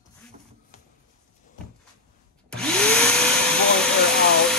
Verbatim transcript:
Motor out.